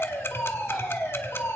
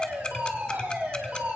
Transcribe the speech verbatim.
(no speech)